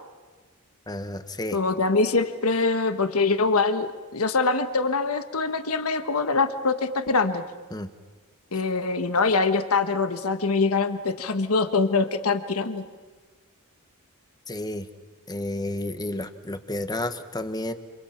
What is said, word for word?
Ah, sí. Como que a mí siempre, porque yo igual, yo solamente una vez estuve metida en medio como de las protestas grandes. Mm. Eh, y no, y ahí yo estaba aterrorizada que me llegaran petardos de los que estaban tirando. Sí. Eh, y los, los piedrazos también.